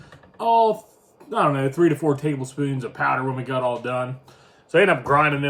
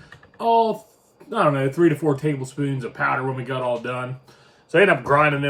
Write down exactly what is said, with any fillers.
oh, I don't know, three to four tablespoons of powder when we got all done. So I ended up grinding them